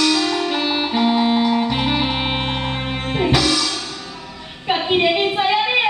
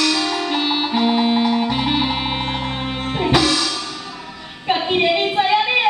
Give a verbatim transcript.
Kaki Denny saya nih.